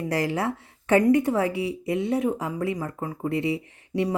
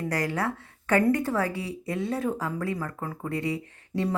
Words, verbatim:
ಇಂದ ಎಲ್ಲ ಖಂಡಿತವಾಗಿ ಎಲ್ಲರೂ ಅಂಬಲಿ ಮಾಡ್ಕೊಂಡು ಕುಡೀರಿ. ನಿಮ್ಮ